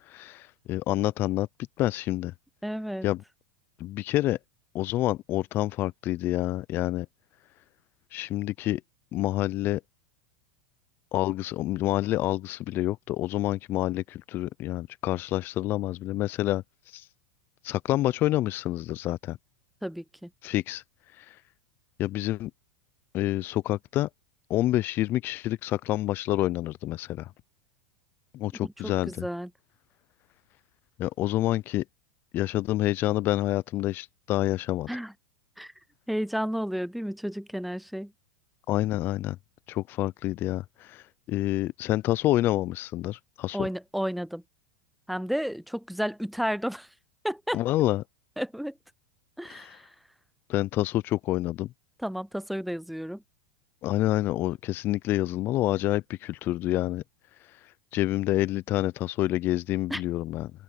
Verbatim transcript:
E, anlat anlat bitmez şimdi. Ya Evet. bir kere o zaman ortam farklıydı ya. Yani şimdiki mahalle algısı, mahalle algısı bile yok da o zamanki mahalle kültürü yani karşılaştırılamaz bile. Mesela saklambaç oynamışsınızdır zaten. Tabii ki. Fix. Ya bizim e, sokakta on beş yirmi kişilik saklambaçlar oynanırdı mesela. O O çok çok güzeldi. güzel. Ya o zamanki yaşadığım heyecanı ben hayatımda hiç daha yaşamadım. Heyecanlı oluyor değil mi çocukken her şey? Aynen aynen. Çok farklıydı ya. Ee, sen taso oynamamışsındır. Taso. Oyna oynadım. Hem de çok güzel üterdim. Valla Evet. ben taso çok oynadım. Tamam, tasoyu da yazıyorum. Aynen aynen o kesinlikle yazılmalı. O acayip bir kültürdü yani. Cebimde elli tane tasoyla gezdiğimi biliyorum yani.